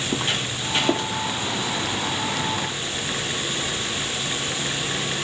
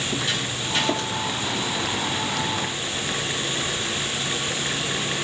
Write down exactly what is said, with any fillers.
(no speech)